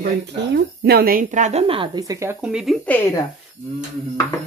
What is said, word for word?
Banquinho. Não, não é entrada nada. Isso aqui é a comida inteira. Uhum.